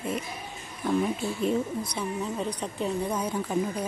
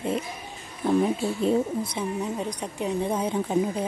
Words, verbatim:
அம்மன் தூக்கி செம்ம ஒரு சக்தி வாய்ந்தது. ஆயிரம் கண்ணுடைய